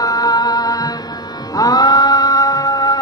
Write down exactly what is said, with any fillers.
Ah